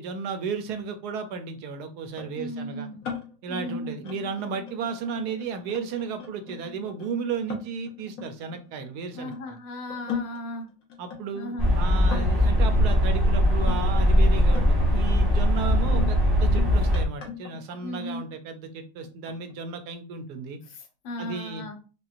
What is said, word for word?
జొన్న, వేరుశనగ కూడా పండించేవాడు. ఒక్కోసారి వేరుశనగ ఇలాంటివుండేది. మీరన్న మట్టి వాసన అనేది ఆ వేరుశనగ అప్పుడొచ్చేది. అదేమో భూమిలో నుంచి తీస్తారు శనక్కాయలు, ఆహా! వేరుశనక్కాయలు. ఆ! ఆ! అప్పుడు ఆ! ఆహా! ఆహ్, అంటే అప్పుడు అది తడిపినప్పుడు ఆహ్, అది వేరేగా ఉండేది. ఈ జొన్న ఏమో పెద్ద చెట్లొస్తాయన్నమాట. చిన్న సన్నగా హుహు. ఉంటాయి. పెద్ద చెట్టొస్తుంది. దాని మీద జొన్న కంకి ఉంటుంది. ఆ! అది ఆ! ఆ!